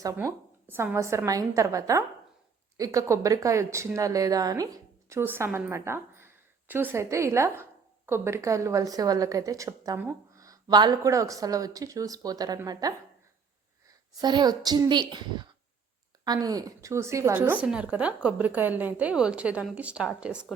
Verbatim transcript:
చేస్తాము. సంవత్సరం అయిన తర్వాత ఇక కొబ్బరికాయ వచ్చిందా లేదా అని చూస్తామన్నమాట. చూసైతే ఇలా కొబ్బరికాయలు వలిసే వాళ్ళకైతే చెప్తాము. వాళ్ళు కూడా ఒకసారి వచ్చి చూసిపోతారనమాట. సరే వచ్చింది అని చూసి వాళ్ళు చూస్తున్నారు కదా, కొబ్బరికాయలని అయితే ఒలిచేదానికి స్టార్ట్ చేసుకున్నారు.